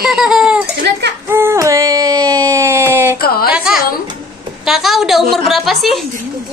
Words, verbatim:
Sebelah Kak. Weh. Kakak, kakak udah umur berapa sih?